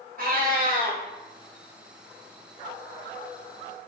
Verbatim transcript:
(no speech)